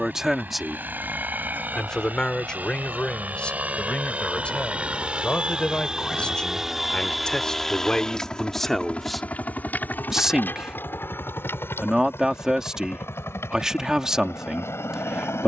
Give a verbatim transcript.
for eternity. And for the marriage ring of rings, the ring of the return, rather did I question and test the ways themselves. Sink, and art thou thirsty? I should have something,